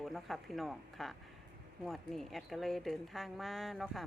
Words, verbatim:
เนาะค่ะพี่น้องค่ะงวดนี้แอดก็เลยเดินทางมาเนาะค่ะ